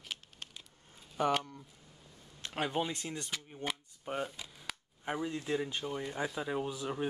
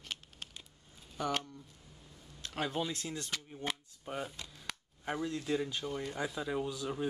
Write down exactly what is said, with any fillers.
Um, I've only seen this movie once, but I really did enjoy it. I thought it was a really